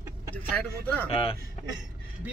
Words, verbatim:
जब साइड में उतरा